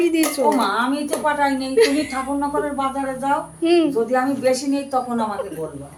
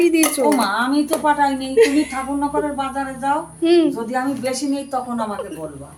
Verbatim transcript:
দিয়েছো। মা আমি তো পাঠাই নেই, তুমি ঠাকুরনগরের বাজারে যাও, যদি আমি বেশি নেই তখন আমাকে বলবা।